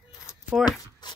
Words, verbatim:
four.